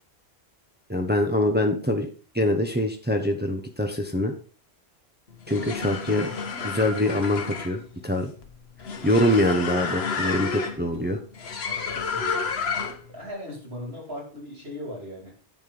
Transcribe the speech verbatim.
Yani ben ama ben tabii gene de şey tercih ederim gitar sesini. Çünkü şarkıya güzel bir anlam katıyor gitar. Yorum yani daha da yorum katıyor oluyor. Her enstrümanın da farklı bir şeyi var yani.